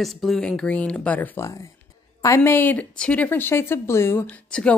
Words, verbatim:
this blue and green butterfly. I made two different shades of blue to go